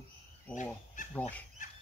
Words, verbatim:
och ras.